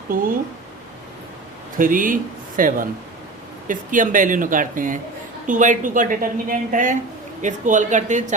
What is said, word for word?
To three seven. इसकी हम value निकालते हैं। टू बाई टू का डिटर्मिनेंट है, इसको हल करते हैं।